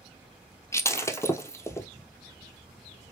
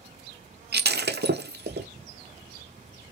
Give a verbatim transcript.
(no speech)